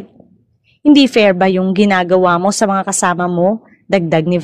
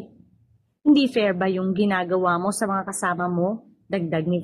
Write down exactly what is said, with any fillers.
Hindi fair ba yung ginagawa mo sa mga kasama mo? Dagdag ni